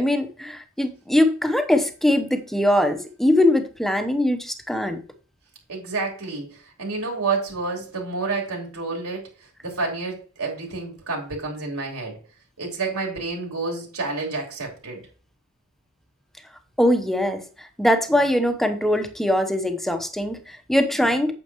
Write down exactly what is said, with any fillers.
I mean, you, you can't escape the chaos. Even with planning, you just can't. Exactly. And you know what's worse? The more I control it, the funnier everything com- becomes in my head. It's like my brain goes challenge accepted. Oh, yes. That's why, you know, controlled chaos is exhausting. You're trying